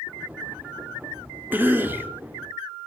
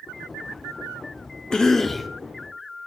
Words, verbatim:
(no speech)